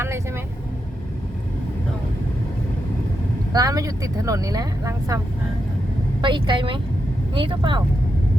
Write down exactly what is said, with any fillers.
ร้านเลยใช่ไหมร้านมันอยู่ติดถนนนี่นะร้านซ้ำไปอีกไกลไหมนี่หรือเปล่า